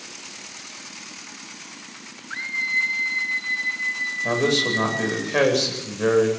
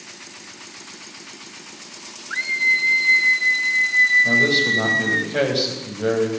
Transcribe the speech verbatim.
Now this would not be the case if you vary